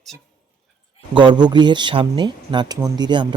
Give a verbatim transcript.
গর্ভগৃহের সামনে নাট মন্দিরে আমরা